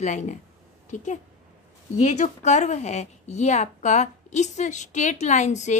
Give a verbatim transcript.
Line है, ठीक है। ये जो कर्व है ये आपका इस स्ट्रेट लाइन से